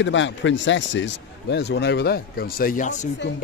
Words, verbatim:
About princesses, there's one over there. Go and say Yasu Kumbaya.